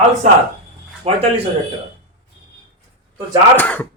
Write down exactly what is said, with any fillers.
Pulsar পঁয়তাল্লিশ হাজার টাকা। তো যার